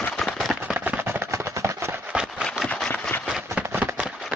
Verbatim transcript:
(no speech)